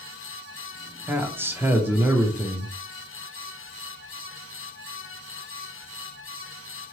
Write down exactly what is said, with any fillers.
Hats, heads, and everything.